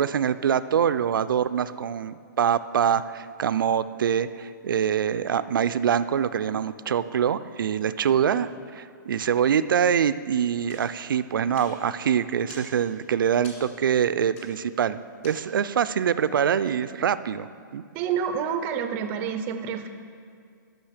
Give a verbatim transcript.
ves en el plato, lo adornas con papa, camote, eh, maíz blanco, lo que le llamamos choclo, y lechuga, y cebollita y, y ají, pues no, ají, que ese es el que le da el toque eh, principal. Es, es fácil de preparar y es rápido. Sí, no, nunca lo preparé, siempre